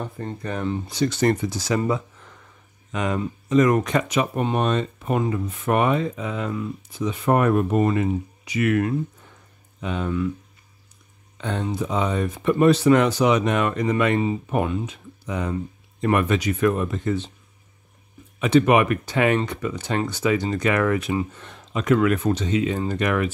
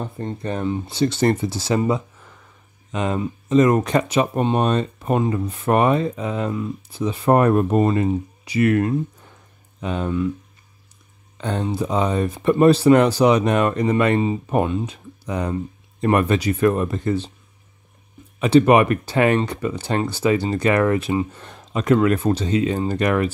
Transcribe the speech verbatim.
I think um, sixteenth of December. Um, a little catch up on my pond and fry. Um, so the fry were born in June, um, and I've put most of them outside now in the main pond, um, in my veggie filter, because I did buy a big tank, but the tank stayed in the garage and I couldn't really afford to heat it in the garage.